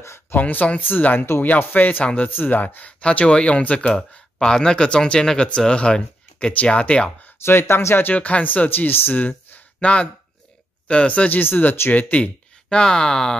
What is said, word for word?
蓬松自然度要非常的自然，它就会用这个把那个中间那个折痕给夹掉。所以当下就看设计师那的设计师的决定。那